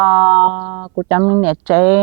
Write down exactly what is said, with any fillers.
Cô chăm mình nét trẻ